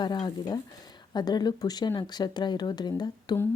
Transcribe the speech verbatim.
ಆಗಿದೆ. ಅದರಲ್ಲೂ ಪುಷ್ಯ ನಕ್ಷತ್ರ ಇರೋದ್ರಿಂದ ತುಂಬ